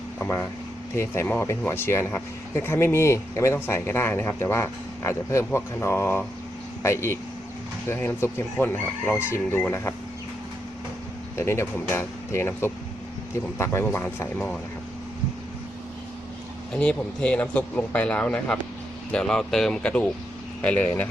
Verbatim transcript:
เอามาเทใส่หม้อเป็นหัวเชื้อนะครับถ้าใครไม่มีก็ไม่ต้องใส่ก็ได้นะครับแต่ว่าอาจจะเพิ่มพวกคนอร์ไปอีกเพื่อให้น้ำซุปเข้มข้นนะครับลองชิมดูนะครับแต่นี้เดี๋ยวผมจะเทน้ำซุปที่ผมตักไว้เมื่อวานใส่หม้อนะครับอันนี้ผมเทน้ำซุปลงไปแล้วนะครับเดี๋ยวเราเติมกระดูกไปเลยนะครับ